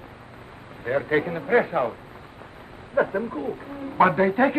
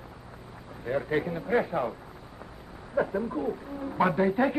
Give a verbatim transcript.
They're taking the press out. Let them go. But they take it.